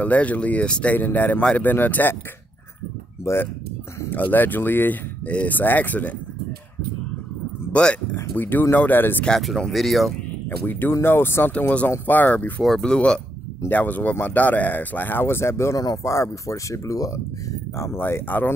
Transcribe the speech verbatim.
Allegedly is stating that it might have been an attack, but allegedly it's an accident. But we do know that it's captured on video, and we do know something was on fire before it blew up. And that was what my daughter asked, like, how was that building on fire before the shit blew up? And I'm like, I don't know.